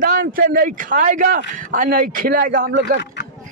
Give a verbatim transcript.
पाकिस्तान से नहीं खाएगा और नहीं खिलाएगा। हम लोग का